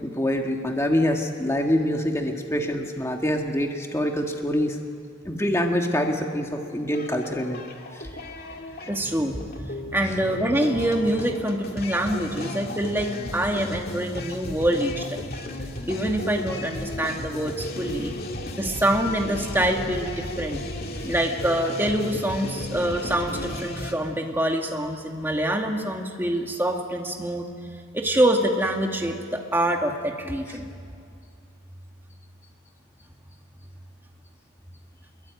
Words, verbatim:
poetry. Punjabi has lively music and expressions. Marathi has great historical stories. Every language carries a piece of Indian culture in it. That's true. And uh, when I hear music from different languages, I feel like I am entering a new world each time. Even if I don't understand the words fully, the sound and the style feel different. Like uh, Telugu songs uh, sounds different from Bengali songs, and Malayalam songs feel soft and smooth. It shows that language shapes the art of that region.